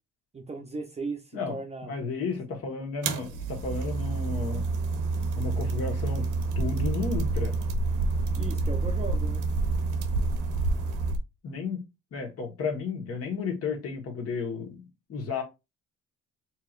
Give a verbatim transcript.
Então dezesseis se não, torna... Mas aí você está falando, né, no, você tá falando no, numa configuração tudo no Ultra. Isso, que é o que eu jogo, né? Nem, né, bom, pra mim, eu nem monitor tenho para poder usar